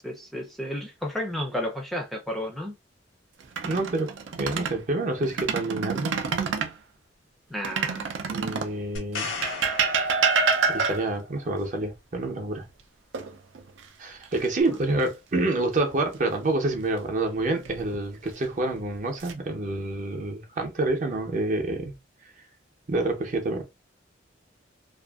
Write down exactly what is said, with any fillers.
Sí, sí, sí. El Risk of Rain nunca lo fallaste por vos, ¿no? No, pero eh, no sé, primero no sé si que están eliminando. Nah. Eh, y salía, no sé cuándo salió, pero no me lo juro. El que sí podría haber me gustado jugar, pero tampoco sé si me hubiera ganado muy bien, es el que estoy jugando con Moza, el Hunter, ¿era no? Eh, de R P G también.